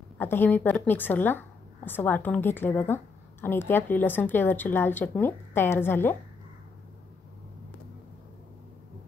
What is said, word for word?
आता हे मी परत मिक्सरला असं वाटून घेतले बघा आणि इथे आपली लसूण फ्लेवरची लाल चटणी तयार झाली।